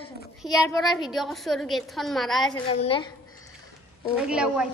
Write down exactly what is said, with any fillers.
ইয়াৰ পৰা ভিডিঅ' কৰছো আৰু গেটখন মাৰা আছে তাৰমানে